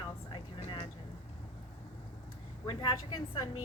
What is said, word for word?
else, I can imagine. When Patrick and Sunmi